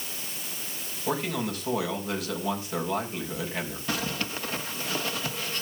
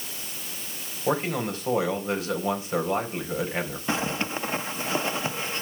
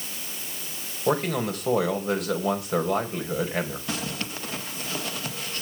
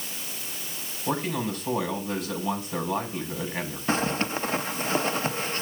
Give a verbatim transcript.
Working on the soil that is at once their livelihood and their